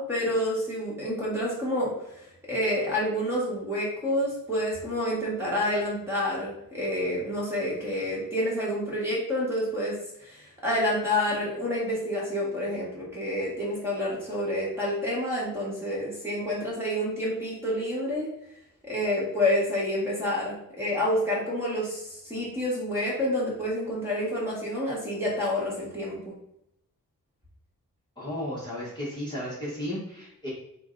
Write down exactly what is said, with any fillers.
pero si encuentras como eh, algunos huecos, puedes como intentar adelantar, eh, no sé, que tienes algún proyecto, entonces puedes adelantar una investigación, por ejemplo, que tienes que hablar sobre tal tema, entonces si encuentras ahí un tiempito libre, eh, puedes ahí empezar eh, a buscar como los sitios web en donde puedes encontrar información, así ya te ahorras el tiempo. Oh, ¿sabes que sí? ¿Sabes que sí?